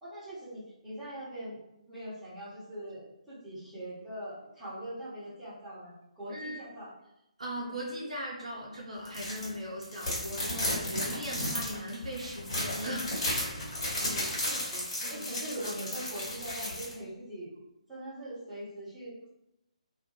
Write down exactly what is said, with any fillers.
哦，那确实你你在那边没有想要就是自己学个考个那边的驾照吗？国际驾照？啊，国际驾照这个还真的没有想过，因为感觉练的话蛮费时间的。可是如果有个国际驾照，你就可以自己真的是随时去